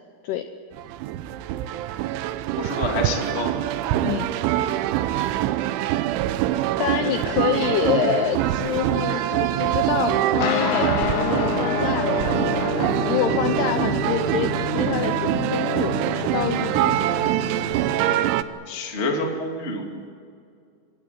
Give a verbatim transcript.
对。我说的还行吧。嗯。当然你可以吃，不知道嘛。如果放假的话，你可以直接吃他的学生公寓，吃到学生公寓。